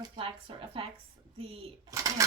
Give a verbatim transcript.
reflects or affects the, you know,